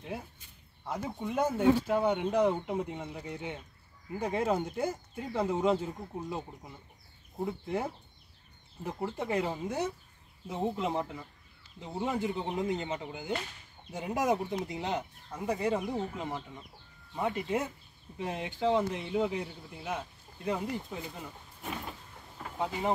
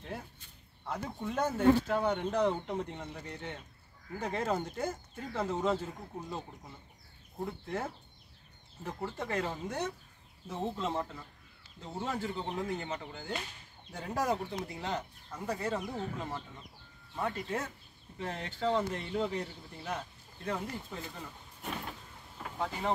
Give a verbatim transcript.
வச்சுட்டு அதுக்குள்ளே அந்த எக்ஸ்ட்ராவாக ரெண்டாவது விட்டோம் பார்த்தீங்களா அந்த கயிறு, இந்த கயிறை வந்துட்டு திருப்பி அந்த உருவாஞ்சுருக்குக்கு உள்ளே கொடுக்கணும். கொடுத்து இந்த கொடுத்த கயிறை வந்து இந்த ஊக்கில் மாட்டணும். இந்த உருவாஞ்சுருக்கை கொண்டு வந்து இங்கே மாட்டக்கூடாது. இந்த ரெண்டாவது கொடுத்தோம் பார்த்தீங்களா அந்த கயிறை வந்து ஊக்கில் மாட்டணும். மாட்டிட்டு இப்போ எக்ஸ்ட்ராவாக அந்த இழுவ கயிறு இருக்குது பார்த்தீங்களா, இதை வந்து இப்போ இழுக்கணும். பார்த்தீங்கன்னா